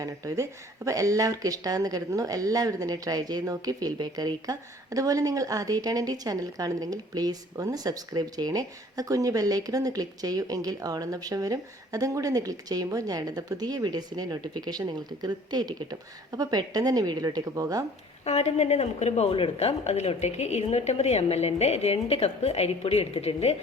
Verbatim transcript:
കേട്ടോ ഇത്. അപ്പോൾ എല്ലാവർക്കും ഇഷ്ടമാണെന്ന് കരുതുന്നു. എല്ലാവരും തന്നെ ട്രൈ ചെയ്ത് നോക്കി ഫീഡ്ബാക്ക് അറിയിക്കുക. അതുപോലെ നിങ്ങൾ ആദ്യമായിട്ടാണ് എൻ്റെ ഈ ചാനൽ കാണുന്നതെങ്കിൽ പ്ലീസ് ഒന്ന് സബ്സ്ക്രൈബ് ചെയ്യണേ. ആ കുഞ്ഞു ബെല്ലൈക്കനൊന്ന് ക്ലിക്ക് ചെയ്യൂ, എങ്കിൽ ഓൾ എന്ന ഓപ്ഷൻ വരും. അതും കൂടി ഒന്ന് ക്ലിക്ക് ചെയ്യുമ്പോൾ ഞാനിടുന്ന പുതിയ വീഡിയോസിൻ്റെ നോട്ടിഫിക്കേഷൻ നിങ്ങൾക്ക് കൃത്യമായിട്ട് കിട്ടും. അപ്പോൾ പെട്ടെന്ന് തന്നെ വീഡിയോയിലോട്ടേക്ക് പോകാം. ആദ്യം തന്നെ നമുക്കൊരു ബൗൾ എടുക്കാം. അതിലോട്ടേക്ക് ഇരുന്നൂറ്റമ്പത് എം എല്ലിൻ്റെ രണ്ട് കപ്പ് അരിപ്പൊടി എടുത്തിട്ടുണ്ട്.